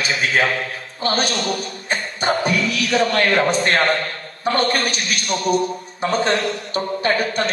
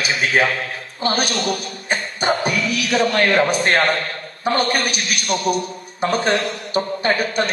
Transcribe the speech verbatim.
ചിന്തിക്കുക, ഒന്ന് ആലോചിച്ച് നോക്കൂ. എത്ര ഭീകരമായ ഒരു അവസ്ഥയാണ്. നമ്മളൊക്കെ ഒന്ന് ചിന്തിച്ചു നോക്കൂ. നമുക്ക് തൊട്ടടുത്ത